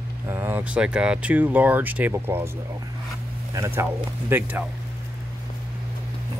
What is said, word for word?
Uh, looks like uh, two large tablecloths though, and a towel, big towel.